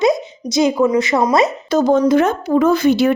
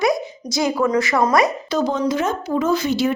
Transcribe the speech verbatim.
যে কোনো সময়। তো বন্ধুরা পুরো ভিডিও